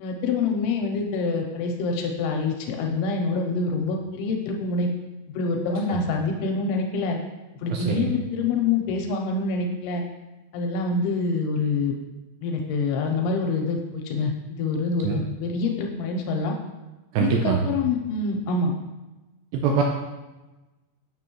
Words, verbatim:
அ திருமணமுமே வந்து த கடைசி வருஷத்துல ஆயிருச்சு. அதுதான் என்னோட வந்து ரொம்ப பெரிய திருப்புமுனை. இப்படி ஒருத்தவங்கள நான் சந்திப்பேன்னு நெனைக்கல. இப்படி ஓ! சரிங்க. திடீர்னு திருமணமும் பேசுவாங்கன்னு நெனைக்கல. அதெல்லாம் வந்து ஒரு எனக்கு அந்த மாரி ஒரு இது போச்சுங்க. இது ஒரு ஒரு ம். பெரிய திருப்புமுனைன்னு சொல்லலாம். கண்டிப்பாங்க. இதுக்கப்புறம் ம் ஆமா. இப்ப